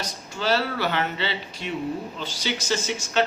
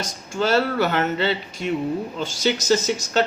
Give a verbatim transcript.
twelve hundred Q और six से six cut